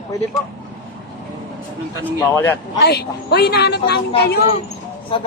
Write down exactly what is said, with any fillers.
Pwede po. Anong tanong yan? Bawal yan. Ay, uy, hinahanap namin kayo.